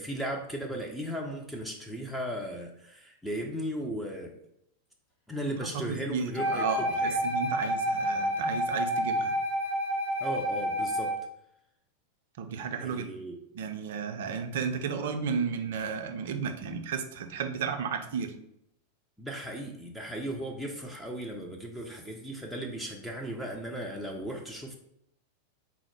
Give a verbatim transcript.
في لعب كده بلاقيها ممكن اشتريها لابني وانا اللي نشاط بشتريها له من جديد، غير ما اه يطلبها تحس ان يعني. انت عايز انت عايز عايز تجيبها. اه اه بالظبط. طب دي حاجة حلوة جدا. ال... يعني آه، انت انت كده قريب من من آه، من ابنك، يعني تحس تحب تلعب معاه كتير. ده حقيقي ده حقيقي، وهو بيفرح قوي لما بجيب له الحاجات دي، فده اللي بيشجعني بقى ان انا لو رحت شفت